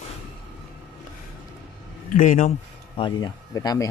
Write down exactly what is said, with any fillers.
Đề nông à, gì nhỉ? Việt Nam mình